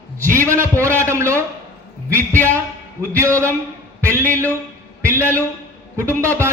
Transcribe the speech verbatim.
జీవన పోరాటంలో విద్య, ఉద్యోగం, పెళ్లిళ్ళు, పిల్లలు, కుటుంబ